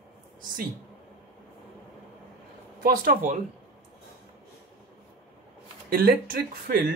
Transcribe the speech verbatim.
See, first of all, electric field